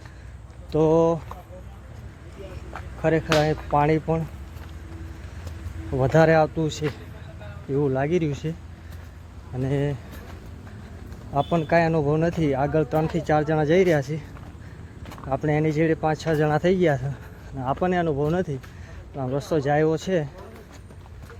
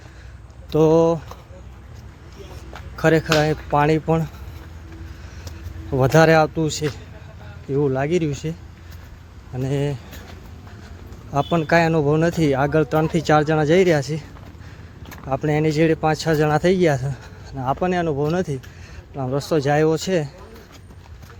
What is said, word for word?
તો ખરેખર અહીં પાણી પણ વધારે આવતું છે એવું લાગી રહ્યું છે. અને આપણને કાંઈ અનુભવ નથી. આગળ ત્રણથી ચાર જણા જઈ રહ્યા છે, આપણે એની જોડે પાંચ છ જણા થઈ ગયા છે અને આપણને અનુભવ નથી. પણ રસ્તો જાય એવો છે